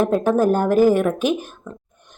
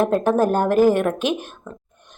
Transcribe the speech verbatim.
പെട്ടെന്ന് എല്ലാവരെയും ഇറക്കി